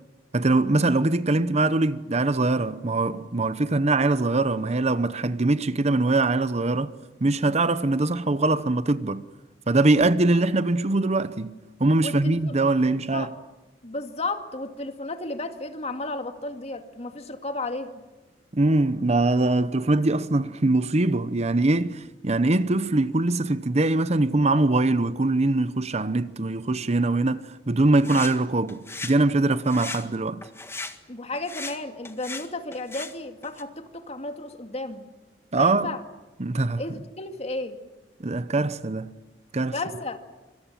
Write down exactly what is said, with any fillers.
فانت لو مثلا لو جيت اتكلمت معاها تقول لك ده عيله صغيره، ما هو ما هو الفكره انها عيله صغيره، ما هي لو ما اتحجمتش كده من وهي عيله صغيره مش هتعرف ان ده صح وغلط لما تكبر. فده بيؤدي للي احنا بنشوفه دلوقتي. هم مش فاهمين ده والتليفون ولا ايه مش عارف. اه بالظبط، والتليفونات اللي بقت في ايدهم عماله على بطال ديت ومفيش رقابه عليهم. امم ما ده التليفونات دي اصلا مصيبه. يعني ايه؟ يعني ايه طفل يكون لسه في ابتدائي مثلا يكون معاه موبايل ويكون ليه انه يخش على النت ويخش هنا وهنا بدون ما يكون عليه الرقابه؟ دي انا مش قادر افهمها لحد دلوقتي. وحاجه كمان، البنوته في الاعدادي فاتحه التيك توك عماله ترقص قدامه. اه. ينفع؟ ايه انت بتتكلم في ايه؟ ده كارثه ده. كارثه. كارثه.